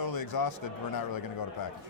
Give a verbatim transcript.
Totally exhausted, we're not really going to go to pack.